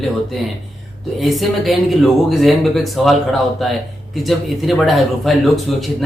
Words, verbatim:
होते हैं। तो ऐसे में कहीं ना कहीं लोगों के जहन में एक सवाल खड़ा होता है कि जब इतने बड़े हाई प्रोफाइल लोग सुरक्षित